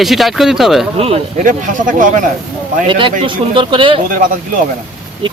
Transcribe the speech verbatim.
বেশি টাইট করে দিতে হবে, এটা ফাঁসা থাকলে হবে না, এটা একটু সুন্দর করে রোদের বাতাসগুলো হবে না।